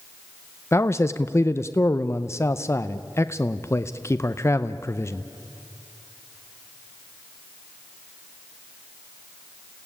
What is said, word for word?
Bowers has completed a storeroom on the south side, an excellent place to keep our traveling provision.